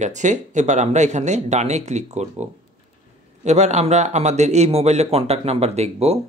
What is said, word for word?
আছে। এবার আমরা এখানে ডানে ক্লিক করব। এবার আমরা আমাদের এই মোবাইলে কন্ট্যাক্ট নাম্বার দেখব।